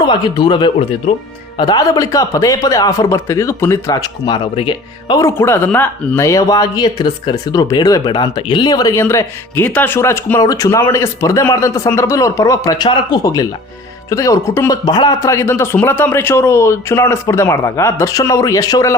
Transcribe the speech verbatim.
ವಾಗಿ ದೂರವೇ ಉಳಿದಿದ್ರು. ಅದಾದ ಬಳಿಕ ಪದೇ ಪದೇ ಆಫರ್ ಬರ್ತಿದ್ದು ಪುನೀತ್ ರಾಜ್ಕುಮಾರ್ ಅವರಿಗೆ. ಅವರು ಕೂಡ ಅದನ್ನು ನಯವಾಗಿಯೇ ತಿರಸ್ಕರಿಸಿದ್ರು, ಬೇಡವೇ ಬೇಡ ಅಂತ. ಎಲ್ಲಿಯವರೆಗೆ ಅಂದರೆ ಗೀತಾ ಶಿವರಾಜ್ಕುಮಾರ್ ಅವರು ಚುನಾವಣೆಗೆ ಸ್ಪರ್ಧೆ ಮಾಡಿದಂಥ ಸಂದರ್ಭದಲ್ಲಿ ಅವ್ರ ಪರವಾಗಿ ಪ್ರಚಾರಕ್ಕೂ ಹೋಗಲಿಲ್ಲ. ಜೊತೆಗೆ ಅವ್ರ ಕುಟುಂಬಕ್ಕೆ ಬಹಳ ಹತ್ರ ಆಗಿದ್ದಂಥ ಸುಮಲತಾ ಅಂಬರೀಶ್ ಅವರು ಚುನಾವಣೆಗೆ ಸ್ಪರ್ಧೆ ಮಾಡಿದಾಗ ದರ್ಶನ್ ಅವರು, ಯಶ್ ಅವರೆಲ್ಲ